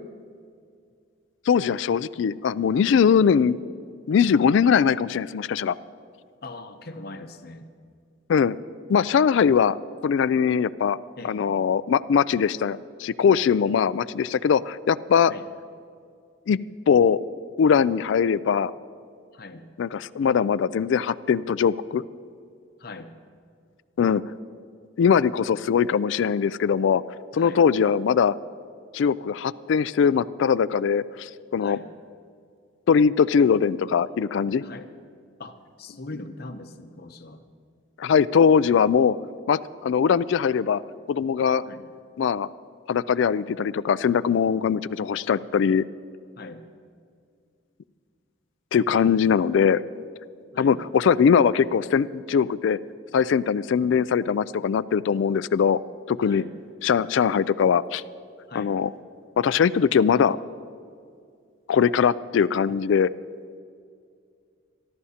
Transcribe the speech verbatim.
当時は正直、あ、もうにじゅうねん、にじゅうごねんぐらい前かもしれないです、もしかしたら。ああ、結構前ですね。うん。まあ、上海はそれなりにやっぱ、ええ、あの、ま、街でしたし、広州もまあ街でしたけど、やっぱ、はい、一歩裏に入れば、はい、なんかまだまだ全然発展途上国。はい。うん。今でこそすごいかもしれないんですけども、その当時はまだ中国が発展してる真っ只中で、この、はい、ストリートチルドレンとかいる感じ。はい。あ、そういうのいたんですね、当時は。はい、当時はもう、ま、あの、裏道入れば子供が、はい、まあ、裸で歩いていたりとか、洗濯物がむちゃくちゃ干してあったり、はい、っていう感じなので、多分、おそらく今は結構中国で最先端に洗練された街とかになってると思うんですけど、特に上海とかは、はい、あの、私が行った時はまだこれからっていう感じで、